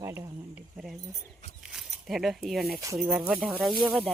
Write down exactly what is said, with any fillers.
વાડવા માંડી પર હેડો ઈઓને થોડી વાર વઢાવરાઈએ વધારે